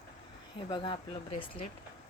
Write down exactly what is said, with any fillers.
हे बघा आपलं ब्रेसलेट